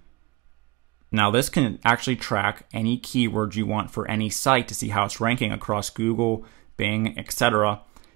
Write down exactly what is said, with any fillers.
Now this can actually track any keyword you want for any site to see how it's ranking across Google, Bing, et cetera.